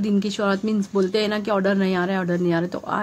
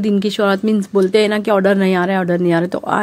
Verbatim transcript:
दिन की शौहरत मीन्स बोलते हैं ना कि ऑर्डर नहीं आ रहा है ऑर्डर नहीं आ रहा है, तो